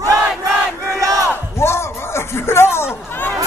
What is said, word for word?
Run, run, Rudolph! Whoa, Rudolph!